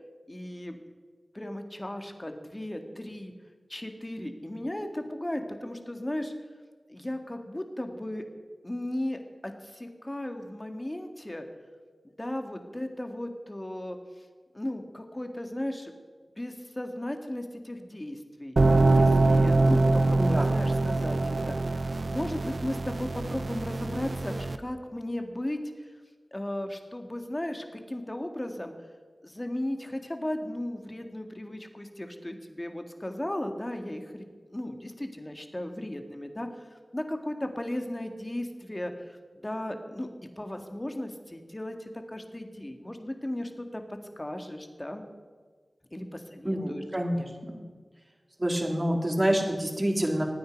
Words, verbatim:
и прямо чашка, две, три, четыре. И меня это пугает, потому что, знаешь, я как будто бы не отсекаю в моменте, да, вот это вот, э, ну, какой-то, знаешь, бессознательность этих действий. Если, ну, попробуешь сказать это. Может быть, мы с тобой попробуем разобраться, как мне быть, э, чтобы, знаешь, каким-то образом заменить хотя бы одну вредную привычку из тех, что я тебе вот сказала, да, я их, ре- ну, действительно считаю вредными, да, на какое-то полезное действие, да, ну, и по возможности делать это каждый день. Может быть, ты мне что-то подскажешь, да, или Мгм. посоветуешь. Конечно. Слушай, ну ты знаешь, что действительно